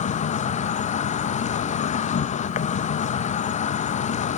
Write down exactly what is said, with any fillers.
(no speech)